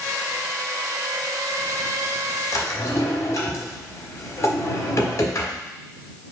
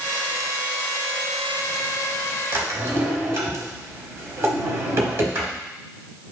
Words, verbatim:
(no speech)